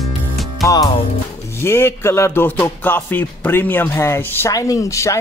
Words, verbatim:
आओ, ये कलर दोस्तों काफी प्रीमियम है, शाइनिंग शाइनिंग